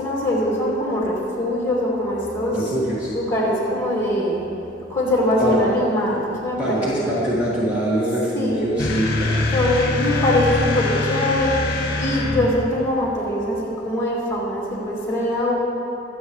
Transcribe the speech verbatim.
No sé, esos son como refugios o como estos refugios. Lugares como de conservación ah, animal. Parques, parques naturales, refugios. Sí, me parece súper chévere y yo sí tengo materiales así como de fauna silvestre de agua.